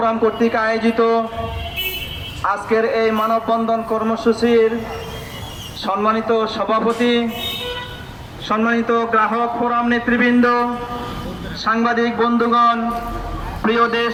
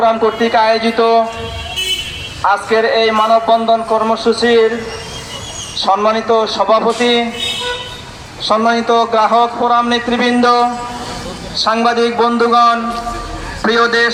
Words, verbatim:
কর্তৃক আয়োজিত আজকের এই মানববন্ধন কর্মসূচির সম্মানিত সভাপতি, সম্মানিত গ্রাহক ফোরাম নেতৃবৃন্দ, সাংবাদিক বন্ধুগণ, প্রিয় দেশ